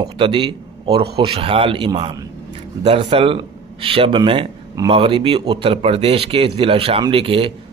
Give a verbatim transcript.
मुक्तदी और खुशहाल इमाम। दरअसल शब में मगरबी उत्तर प्रदेश के ज़िला शामली के